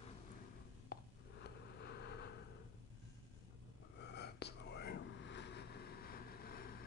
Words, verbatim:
That's the way.